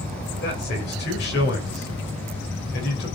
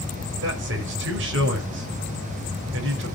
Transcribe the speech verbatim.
That saves two shillings. And you took